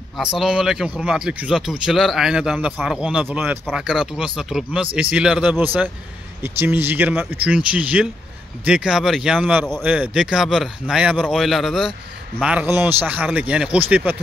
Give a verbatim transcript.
Assalomu alaykum hurmatli kuzatuvchilar. Ayni damda Farg'ona viloyat prokuraturasida turibmiz. Esinglarda bo'lsa, ikki ming yigirma uchinchi yil dekabr, yanvar, dekabr, noyabr oylarida Marg'ilon shaharlik, ya'ni Qo'shtepa